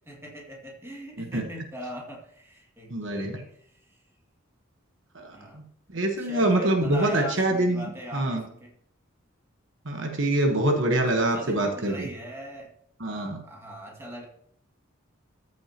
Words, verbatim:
हाँ, बढ़िया। हाँ, ऐसे चलिए, मतलब मजा बहुत आया अच्छा है आपसे दिन। बातें याद हाँ। करके। हाँ ठीक है, बहुत बढ़िया लगा आपसे चलिए, बात कर रहे। वही है। हाँ। हाँ, अच्छा लगा।